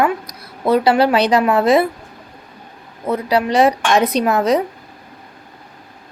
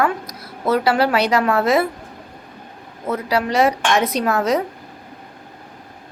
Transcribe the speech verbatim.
ஒரு டம்ளர் மைதா மாவு, ஒரு டம்ளர் அரிசி மாவு,